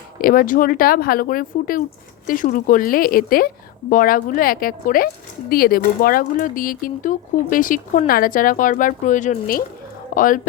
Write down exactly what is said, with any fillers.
এবার ঝোলটা ভালো করে ফুটে উঠতে শুরু করলে এতে বড়াগুলো এক এক করে দিয়ে দেব। বড়াগুলো দিয়ে কিন্তু খুব বেশিক্ষণ নাড়াচাড়া করবার প্রয়োজন নেই, অল্প